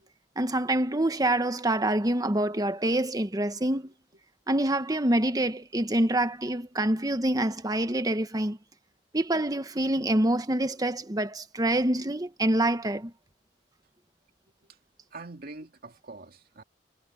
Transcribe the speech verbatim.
And sometimes two shadows start arguing about your taste in dressing, and you have to meditate. It's interactive, confusing, and slightly terrifying. People leave feeling emotionally stretched but strangely enlightened. And drink, of course.